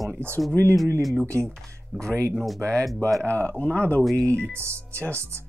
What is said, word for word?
It's really really looking great, not bad, but uh, on other way it's just